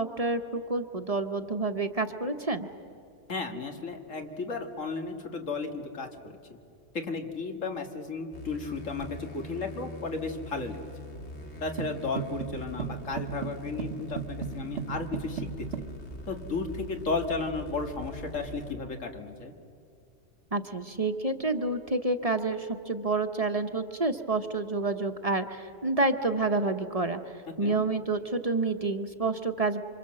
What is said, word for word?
Software প্রকল্প দলবদ্ধভাবে কাজ করেছেন? হ্যাঁ, আমি আসলে এক দুই বার অনলাইনে ছোট দলে কিন্তু কাজ করেছি। সেখানে গিট বা মেসেজিং টুল শুরুতে আমার কাছে কঠিন লাগলেও পরে বেশ ভালো লেগেছে। তাছাড়া দল পরিচালনা বা কাজ ভাগাভাগি নিয়ে কিন্তু আপনার কাছ থেকে আমি আরো কিছু শিখতে চাই। তো দূর থেকে দল চালানোর বড় সমস্যাটা আসলে কিভাবে কাটানো যায়? আচ্ছা, সেই ক্ষেত্রে দূর থেকে কাজের সবচেয়ে বড় চ্যালেঞ্জ হচ্ছে স্পষ্ট যোগাযোগ আর দায়িত্ব ভাগাভাগি করা। ওকে। নিয়মিত ছোট মিটিং, স্পষ্ট কাজ